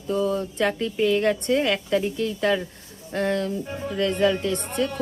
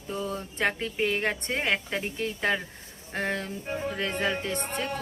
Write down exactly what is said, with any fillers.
তো চাকরি পেয়ে গেছে, এক তারিখেই তার রেজাল্ট এসছে।